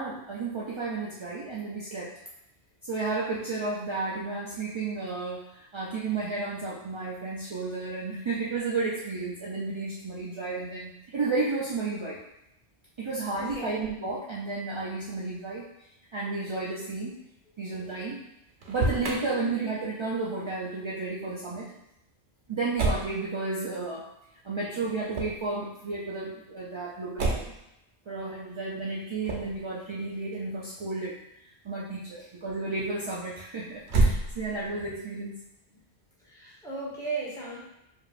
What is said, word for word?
I think forty-five minutes ride, and then we slept. So I have a picture of that. You know, I'm sleeping, uh, uh, keeping my head on top of my friend's shoulder, and it was a good experience. And then we reached Marine Drive, and then it was very close to Marine Drive. It was hardly five minute walk, and then I reached the Marine Drive, and we enjoyed the scene. We were dying. But then later, when we had to return to the hotel to get ready for the summit, then we got late because uh, a metro we had to wait for wait for the uh, that local. And then, then it came, and then we got really late and we got scolded from our teacher because we were late for the summit. So yeah, that was the experience. Okay, Sam.